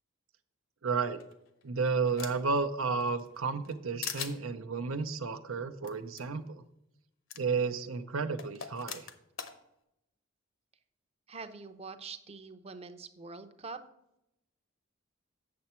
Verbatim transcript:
Right. The level of competition in women's soccer, for example, is incredibly high. Have you watched the Women's World Cup?